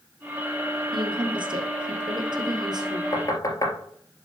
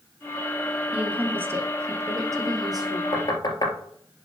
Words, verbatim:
He encompassed it, he put it to the useful.